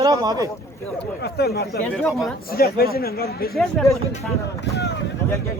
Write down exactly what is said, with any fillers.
Selam abi. Sıcak bezine. Bez ver. Gel gel.